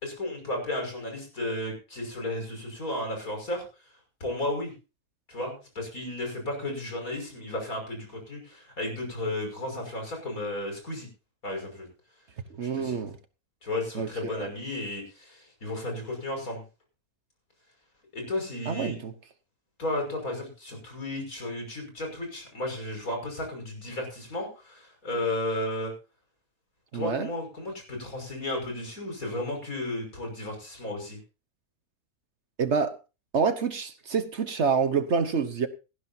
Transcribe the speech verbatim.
Est-ce qu'on peut appeler un journaliste euh, qui est sur les réseaux sociaux un influenceur? Pour moi, oui. Tu vois? C'est parce qu'il ne fait pas que du journalisme, il va faire un peu du contenu avec d'autres euh, grands influenceurs comme euh, Squeezie, par exemple. Je, je le cite. Hmm, Tu vois, ils sont très bons ok. amis et ils vont faire du contenu ensemble. Et toi, Ah ouais, si. donc. Toi, toi, par exemple, sur Twitch, sur YouTube, tiens, Twitch, moi, je, je vois un peu ça comme du divertissement. Euh, Toi, Ouais. comment, comment tu peux te renseigner un peu dessus ou c'est vraiment que pour le divertissement aussi? Et bah, en vrai, Twitch, tu sais, Twitch, ça englobe plein de choses.